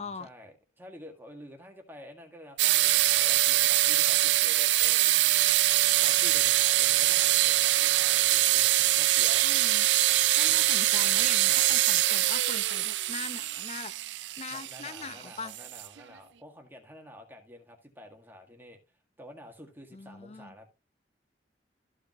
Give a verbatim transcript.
ใช่ใช่หรือหรือกระทั่งจะไปไอ้นั่นก็ได้นะไปสถานที่ที่เขาติดเชื้อไปตอนที่เดินไปถ่ายมันก็ถ่ายในมาติดอะไรมันก็เสียวอืมก็น่าสนใจนะอย่างนี้ถ้าเป็นขอนแก่นก็ควรไปแบบหน้าหนาวหน้าแบบหน้าหน้าหนาวป่ะหน้าหนาวหน้าหนาวเพราะขอนแก่นถ้าหน้าหนาวอากาศเย็นครับสิบแปดองศาที่นี่แต่ว่าหนาวสุดคือสิบสามองศาครับ